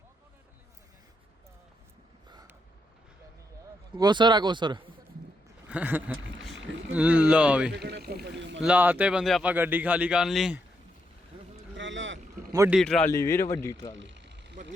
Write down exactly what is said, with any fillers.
ਗੋਸਰ ਆ ਗੋਸਰ ਲਓ ਵੀ ਲਾਤੇ ਬੰਦੇ ਆਪਾਂ ਗੱਡੀ ਖਾਲੀ ਕਰਨ ਲਈ ਵੱਡੀ ਟਰਾਲੀ ਵੀਰ ਵੱਡੀ ਟਰਾਲੀ